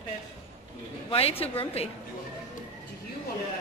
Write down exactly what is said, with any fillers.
Why are you too grumpy?